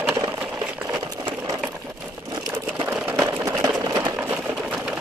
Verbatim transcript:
(no speech)